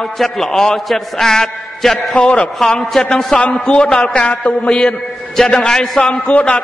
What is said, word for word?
chất lọ chất sạch chất thô được phong chất đang xóm cua đào ca tu miên chất đang ai xóm cua đào